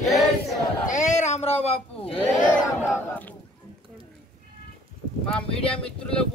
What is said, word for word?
జై రామరావు బాపు. మా మీడియా మిత్రులకు